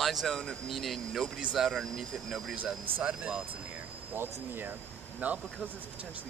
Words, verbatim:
Fly zone meaning nobody's allowed underneath it, nobody's allowed inside of it. While it's in the air. While it's in the air. Not because it's potentially